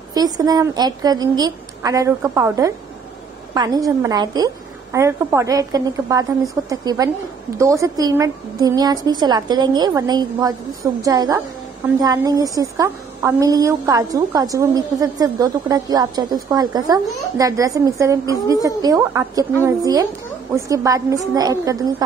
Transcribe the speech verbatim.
फिर इसके अंदर हम ऐड कर देंगे अरारोट का पाउडर। पानी जो हम बनाए थे, अरारोट का पाउडर ऐड करने के बाद हम इसको तकरीबन दो से तीन मिनट धीमी आंच में चलाते रहेंगे, वरना ये बहुत सूख जाएगा। हम ध्यान देंगे इस चीज का। और मिली ये काजू काजू में बीच में से सिर्फ दो टुकड़ा किया, आप चाहे तो उसको हल्का सा दरदरा से मिक्सर में पीस भी सकते हो, आपकी अपनी मर्जी है। उसके बाद मैं इसके अंदर ऐड कर दूंगी